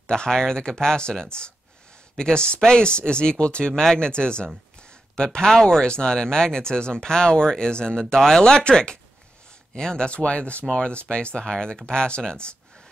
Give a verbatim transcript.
the higher the capacitance. Because space is equal to magnetism. But power is not in magnetism. Power is in the dielectric. Yeah, that's why the smaller the space, the higher the capacitance.